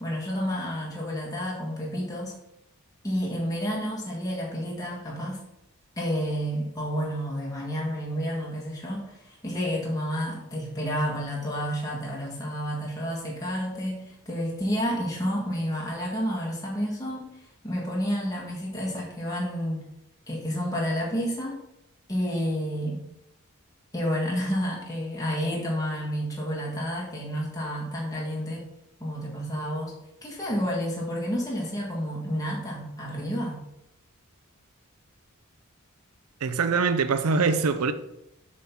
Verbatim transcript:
Bueno, yo tomaba chocolatada con pepitos y en verano salía de la pileta, capaz, eh, o bueno, de bañarme en invierno, qué sé yo. Viste que tu mamá te esperaba con la toalla, te abrazaba, te ayudaba a secarte, te vestía y yo me iba a la cama a ver eso, me ponía en la mesita esas que van, que, que son para la pieza y, y bueno, nada, eh, ahí tomaba mi chocolatada que no está tan caliente como te pasaba a vos. Qué feo igual eso, porque no se le hacía como nata arriba. Exactamente, pasaba eso. Por,